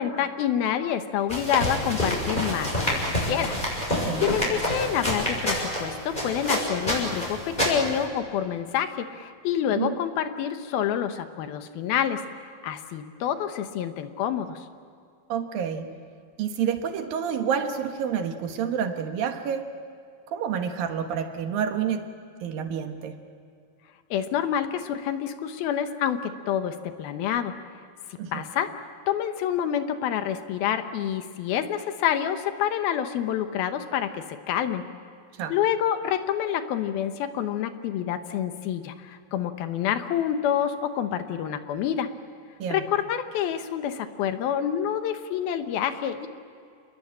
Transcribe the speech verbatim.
Y nadie está obligado a compartir más de lo que quiera. Quienes deseen hablar de presupuesto pueden hacerlo en grupo pequeño o por mensaje y luego compartir solo los acuerdos finales. Así todos se sienten cómodos. Ok. Y si después de todo igual surge una discusión durante el viaje, ¿cómo manejarlo para que no arruine el ambiente? Es normal que surjan discusiones aunque todo esté planeado. Si Ujú. pasa, tómense un momento para respirar y, si es necesario, separen a los involucrados para que se calmen. Ya. Luego, retomen la convivencia con una actividad sencilla, como caminar juntos o compartir una comida. Bien. Recordar que es un desacuerdo no define el viaje